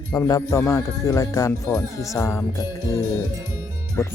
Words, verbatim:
ลำดับต่อมาก็คือรายการฟอนที่สามก็คือบท